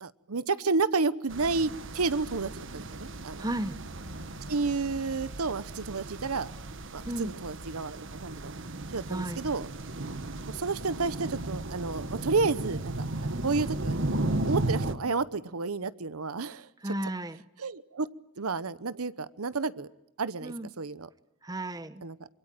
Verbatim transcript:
あ、めちゃくちゃ仲良くない程度の友達だったんですよね。あの、はい。親友とは普通に友達いたら、ま、普通のうん。友達側みたいな感じの人だったんですはい。けど、こうその人に対してはちょっとあの、ま、とりあえず、なんかあの、こういう時は思ってなくても謝っといた方がいいなっていうのは、ちょっと、はい。おまあ、なんなんていうか、なんとなくあるじゃないすか、うん。そういうの。はい。あ、なんか